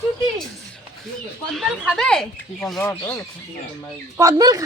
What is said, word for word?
কদবেল খাবে? কদবেল